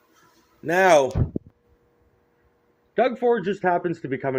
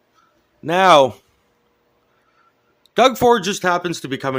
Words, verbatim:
Now, Doug Ford just happens to be coming